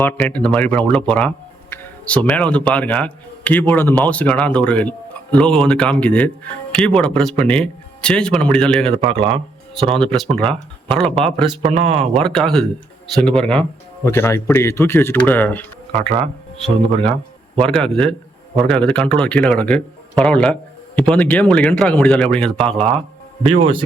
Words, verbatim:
Dot net இந்த மாதிரி இப்போ நான் உள்ளே போகிறேன். ஸோ மேலே வந்து பாருங்கள், கீபோர்டு வந்து மவுஸுக்கான அந்த ஒரு லோகோ வந்து காமிக்குது. கீபோர்டை ப்ரெஸ் பண்ணி சேஞ்ச் பண்ண முடியுதா இல்லையா அதை பார்க்கலாம். ஸோ நான் வந்து ப்ரெஸ் பண்ணுறேன். பரவாயில்லப்பா, ப்ரெஸ் பண்ணால் ஒர்க் ஆகுது. ஸோ இங்கே பாருங்கள். ஓகே, நான் இப்படி தூக்கி வச்சுட்டு கூட காட்டுறேன். ஸோ இங்கே பாருங்கள், ஒர்க் ஆகுது ஒர்க் ஆகுது கண்ட்ரோலர் கீழே கிடக்கு. பரவாயில்ல. இப்போ வந்து கேம் உங்களுக்கு என்ட்ரு ஆக முடியுதா இல்லையா அப்படிங்கிறது பார்க்கலாம். விவோ